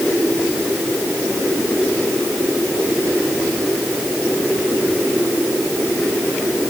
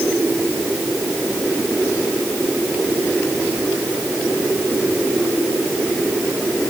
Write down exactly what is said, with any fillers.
(no speech)